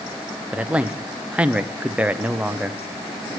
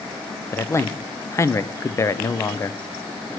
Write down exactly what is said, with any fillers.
But at length Heinrich could bear it no longer.